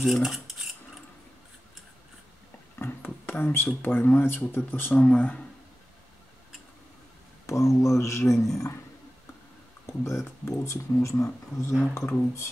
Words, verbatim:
деле. Пытаемся поймать вот это самое положение, куда этот болтик нужно закрутить.